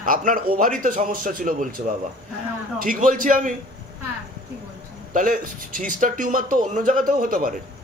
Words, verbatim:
আপনার ওভারই তো সমস্যা ছিল বলছে বাবা, ঠিক বলছি আমি? তাহলে সিস্টার টিউমার তো অন্য জায়গাতেও হতে পারে।